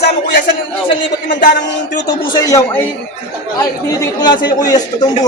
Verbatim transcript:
Kasama kuya, isang, isang libat limandaan ang tinutubo sa iyo ay, ay binibigit ko nga sa iyo kuya sa totoong buhay.